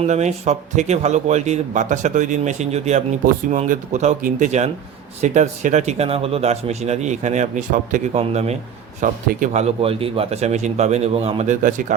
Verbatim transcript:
দামে সব থেকে ভালো কোয়ালিটির বাতাসা তৈরির মেশিন যদি আপনি পশ্চিমবঙ্গে কোথাও কিনতে চান, সেটা সেটা ঠিকানা হলো দাস মেশিনারি। এখানে আপনি সব থেকে কম দামে সব থেকে ভালো কোয়ালিটির বাতাসা মেশিন পাবেন এবং আমাদের কাছে